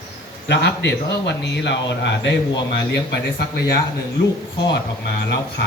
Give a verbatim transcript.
เราอัปเดตว่าวันนี้เราได้วัวมาเลี้ยงไปได้สักระยะหนึ่งลูกคลอดออกมาแล้วขาย